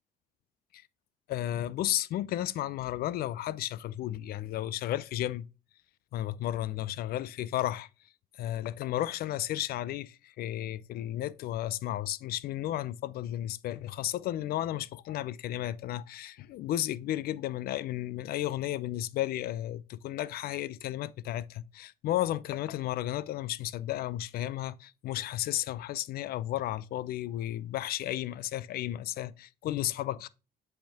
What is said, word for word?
أه بص، ممكن اسمع المهرجان لو حد شغلهولي، يعني لو شغال في جيم وانا بتمرن، لو شغال في فرح. أه لكن ما اروحش انا اسيرش عليه في في النت واسمعه. مش من النوع المفضل بالنسبه لي، خاصه لانه انا مش مقتنع بالكلمات. انا جزء كبير جدا من اي من, من اي اغنيه بالنسبه لي أه تكون ناجحه هي الكلمات بتاعتها. معظم كلمات المهرجانات انا مش مصدقها ومش فاهمها ومش حاسسها، وحاسس ان هي افوره على الفاضي وبحشي اي مأساة في اي مأساة. كل اصحابك